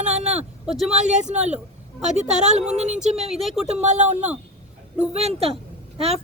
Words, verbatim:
నాన్న ఉద్యమాలు చేసిన వాళ్ళు పది తరాల ముందు నుంచి మేము ఇదే కుటుంబాల్లో ఉన్నాం. నువ్వెంత